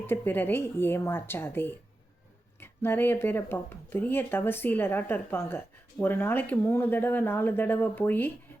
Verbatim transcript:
பிறரை ஏமாற்றாதே. நிறைய பேரை பார்ப்போம், பெரிய தவசீலராட்டம் இருப்பாங்க. ஒரு நாளைக்கு மூணு தடவை நாலு தடவை போய்